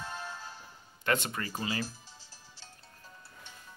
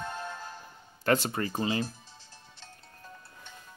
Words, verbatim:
That's a pretty cool name.